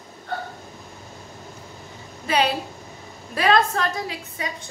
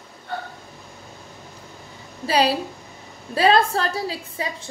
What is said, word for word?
Then there are certain exceptions.